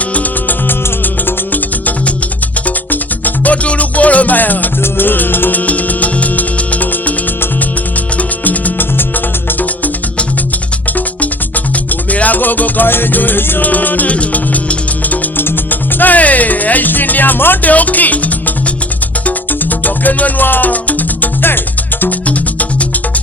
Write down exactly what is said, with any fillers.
Oduru koro my odo. Umira gogo ko ejo eso. Hey, ejini amande oki. Tokenu enwa. Hey.